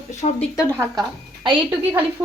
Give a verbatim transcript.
সব দিকটা ঢাকা, আর এইটুকুই খালি